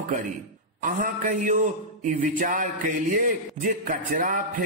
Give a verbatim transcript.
करी। अहाँ कहियो ई विचार कैलिए जे कचरा